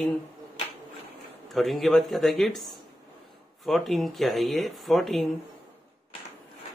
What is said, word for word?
Thirteen के बाद क्या था किड्स? फोर्टीन क्या है ये? फोर्टीन।